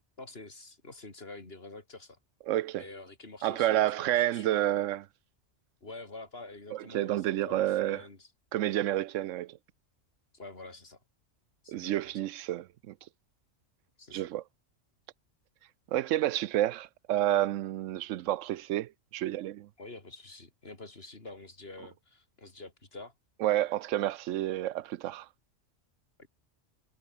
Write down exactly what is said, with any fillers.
Non, c'est non, c'est une série avec des vrais acteurs, ça. Ok. Et euh, Rick et Un Morty peu à aussi, la je sais pas si Friend, tu vois. euh, Ouais, voilà, pas ok, exactement, dans le délire exactement. euh, Friends. comédie américaine, ok. Ouais, voilà, c'est ça. C'est The exactement ça. Office, euh, ok, C'est je ça. vois. Ok, bah super. Euh, je vais devoir te laisser. Je vais y aller, moi. Oui, y a pas de souci. Y a pas de souci. Bah, on se dit, à- on se dit à plus tard. Ouais, en tout cas, merci et à plus tard.